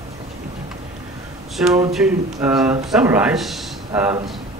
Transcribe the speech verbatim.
So to uh, summarize, uh,